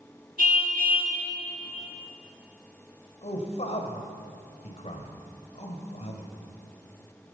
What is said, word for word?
"Oh, Father," he cried, "oh, Father,